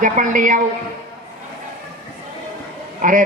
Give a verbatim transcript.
Japan Liao.